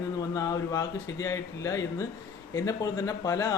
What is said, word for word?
നിന്ന് വന്ന ആ ഒരു വാക്ക് ശരിയായിട്ടില്ല എന്ന് എന്നെപ്പോലെ തന്നെ പല